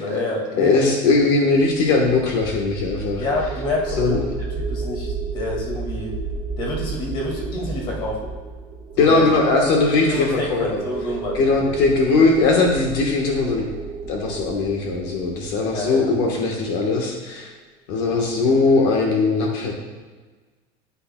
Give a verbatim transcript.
Ja, ja. Er ist irgendwie ein richtiger Nuckler, finde ich einfach. Ja, du merkst, so, der Typ ist nicht, der ist irgendwie, der wird dich so, der wird dich instantly verkaufen. Genau, genau, er ist so ein richtiger Verkäufer. So, so genau, der Größte, er ist halt die Definition von einfach so Amerika und so. Das ist einfach ja, so ja. oberflächlich alles. Das ist einfach so ein Lappen.